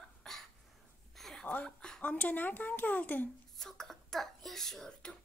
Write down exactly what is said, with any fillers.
Merhaba. Ay, amca nereden geldin? Sokakta yaşıyordum.